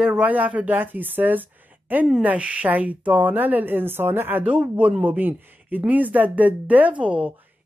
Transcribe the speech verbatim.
Right after that, he says, Inna shaytana lil insana aduwwun mubin. It means that the devil